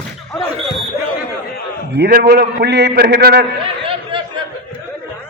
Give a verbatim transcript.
இதன் மூலம் புள்ளியை பெறுகின்றனர்.